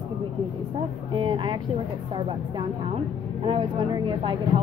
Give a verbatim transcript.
We can do stuff, and I actually work at Starbucks downtown, and I was wondering if I could help